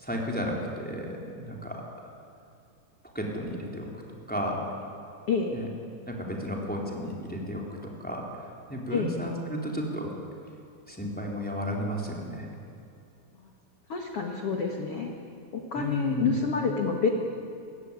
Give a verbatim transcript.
財布じゃなくてなんかポケットに入れておくとか、ええ、なんか別のポーチに入れておくとか、で分散するとちょっと心配も和らぎますよね。確かにそうですね。お金盗まれても別